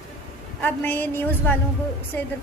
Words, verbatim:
अब मैं ये न्यूज़ वालों को से